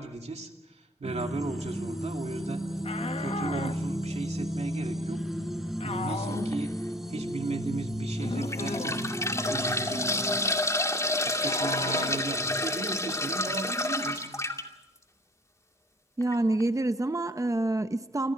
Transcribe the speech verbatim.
gideceğiz. Beraber olacağız orada. O yüzden kötü, olumsuz bir şey hissetmeye gerek yok. Nasıl ki hiç bilmediğimiz bir şehre giderken yani geliriz ama e, İstanbul